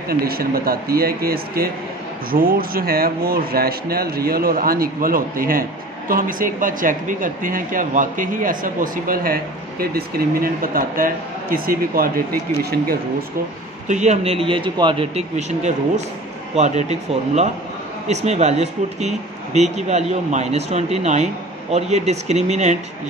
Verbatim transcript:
Condition बताती है कि इसके रूट्स जो है वो रैशनल, रियल और अनइक्वल होते हैं। तो हम इसे एक बार चेक भी करते हैं, क्या वाकई ही ऐसा पॉसिबल है कि डिस्क्रिमिनेंट बताता है किसी भी क्वाड्रेटिक इक्वेशन के रूट्स को। तो ये हमने लिए जो क्वाड्रेटिक इक्वेशन के रूट्स, क्वाड्रेटिक फार्मूला, इसमें वैल्यूज़ पुट की। बी की वैल्यू माइनस ट्वेंटी नाइन और ये डिस्क्रिमिनेंट